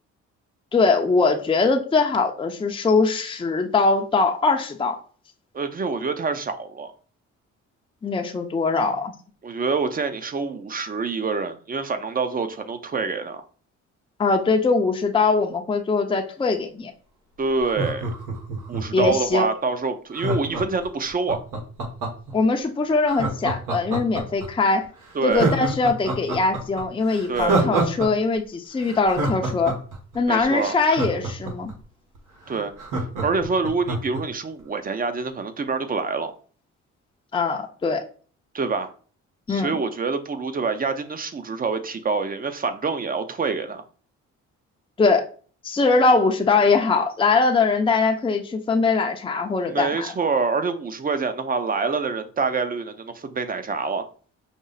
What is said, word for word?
对，我觉得最好的是收十刀到二十刀，呃，这我觉得太少了。你得收多少啊？我觉得我建议你收五十一个人，因为反正到最后全都退给他。啊，对，就五十刀，我们会最后再退给你，对，五十也行。刀的话，到时候因为我一分钱都不收啊。我们是不收任何钱的，因为免费开。这个但对是要得给押金，因为以防对，跳车，因为几次遇到了跳车。那狼人没错儿。杀也是吗？对，而且说如果你比如说你收五块钱押金，他可能对面就不来了，啊，对，对吧？所以嗯，我觉得不如就把押金的数值稍微提高一点，因为反正也要退给他。对，四十到五十刀也好，来了的人大家可以去分杯奶茶或者干嘛的。没错儿，而且五十块钱的话，来了的人大概率呢就能分杯奶茶了。